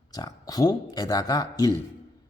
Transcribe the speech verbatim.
자, 구에다가 일.